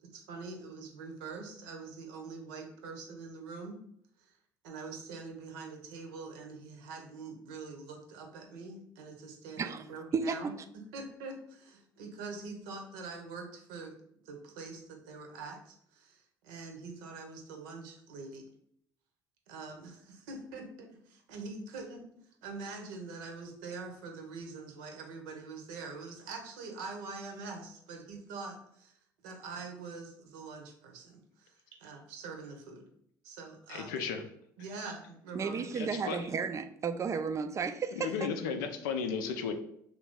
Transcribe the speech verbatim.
It's funny, it was reversed. I was the only white person in the room, and I was standing behind a table, and he hadn't really looked up at me, and it's a standing joke now because he thought that I worked for the place that they were at, and he thought I was the lunch lady. Um, and he couldn't imagine that I was there for the reasons why everybody was there. It was actually I Y M S, but he thought that I was the lunch person uh, serving the food. So, um, hey, Trisha. Yeah. Ramon. Maybe you should have had funny. a hairnet. Oh, go ahead, Ramon. Sorry. That's great. That's funny in those situations.